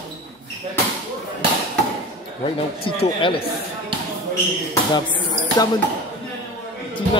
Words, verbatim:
Right now, Tito Ellis. That's seven.